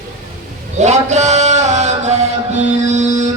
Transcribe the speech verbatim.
وكان